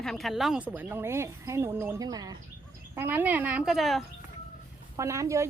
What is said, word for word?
ทำคันล่องสวนตรงนี้ให้นูนๆขึ้นมาดังนั้นเนี่ยน้ำก็จะพอน้ำเยอะ